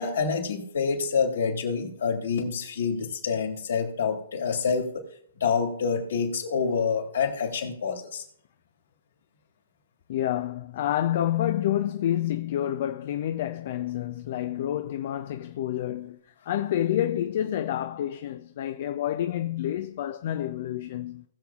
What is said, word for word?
Energy fades uh, gradually, uh, dreams feel distant, self doubt, uh, self doubt uh, takes over, and action pauses. Yeah, and comfort zones feel secure but limit expansions, like growth demands exposure, and failure teaches adaptations, like avoiding it delays personal evolutions.